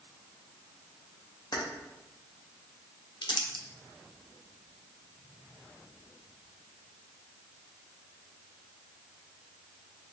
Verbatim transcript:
(no speech)